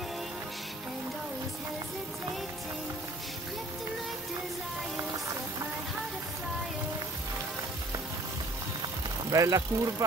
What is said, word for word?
and always hesitating. Kryptonite desires set my heart afire. Bella curva.